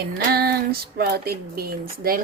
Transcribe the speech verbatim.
ng sprouted beans dahil